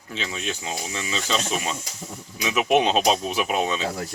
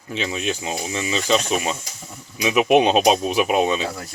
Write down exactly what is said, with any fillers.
Ні, ну є, ну не, не вся сума. Не до повного бак був заправлений.